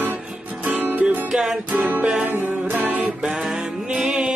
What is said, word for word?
กับการเปลี่ยนแปลงอะไรแบบนี้